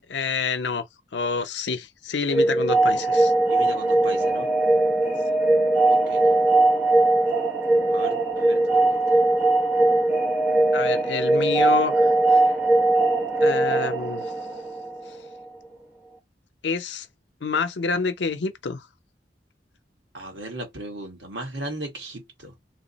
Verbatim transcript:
Eh, no, o sí, sí limita con dos países. Limita con dos países, ¿no? Ok. A ver, a ver tu pregunta. A ver, el mío em, es más grande que Egipto. A ver la pregunta. ¿Más grande que Egipto?